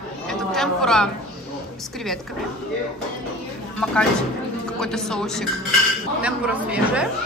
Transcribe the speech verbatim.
Это темпура с креветками. Макать какой-то соусик. Темпура свежая.